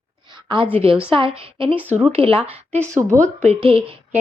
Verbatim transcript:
आज व्यवसाय यांनी सुरू केला ते सुबोध पेठे